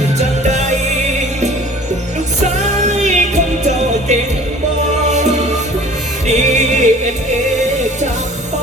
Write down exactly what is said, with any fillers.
จังใดลูกสาวของเจ้าเก่งบ่ ดี เอ็น เอ จาก